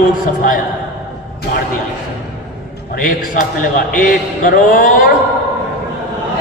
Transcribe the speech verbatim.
दूध सफाया मार दिया और एक साथ मिलेगा एक करोड़